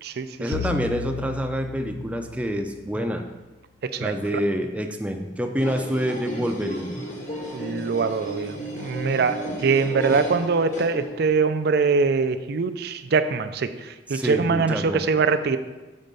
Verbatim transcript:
Sí, sí, Esa sí, también es sí. otra saga de películas que es buena, las X-Men, claro. de X-Men. ¿Qué opinas tú de, de Wolverine? Lo adoro, viejo. Mira, que en verdad cuando este, este hombre, Hugh Jackman, sí, Hugh Sí, Jackman Hugh anunció que Jackman. se iba a retirar,